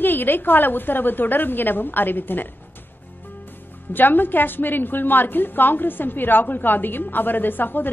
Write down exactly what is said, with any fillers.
இடைக்கால உத்தரவு தொடரும் எனவும் அறிவித்தனர். ஜம்மு காஷ்மீரின் குல்மார்க்கில் காங்கிரஸ் எம்பி ராகுல் காந்தியும் அவரது சகோதரி